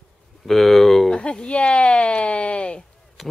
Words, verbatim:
Boo. Yay.